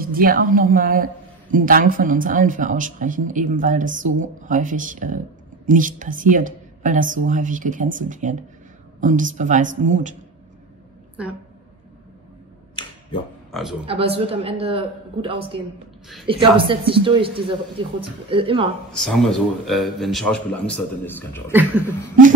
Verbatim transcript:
dir auch nochmal einen Dank von uns allen für aussprechen, eben weil das so häufig äh, nicht passiert, weil das so häufig gecancelt wird. Und es beweist Mut. Ja. Ja, also... Aber es wird am Ende gut ausgehen. Ich glaube, ja. es setzt sich durch, diese, die Rutz, äh, immer. Sagen wir so, äh, wenn ein Schauspieler Angst hat, dann ist es kein Schauspieler.